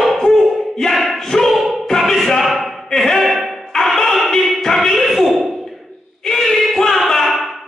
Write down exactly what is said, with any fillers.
huku ya juu kabisa, ehe, ambao ni kamilifu, ili kwamba